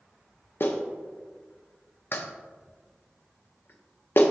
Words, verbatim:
(no speech)